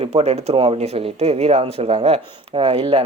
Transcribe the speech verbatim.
report எடுத்துருவோம் அப்படின்னு சொல்லிட்டு வீரா வந்து சொல்கிறாங்க, இல்லை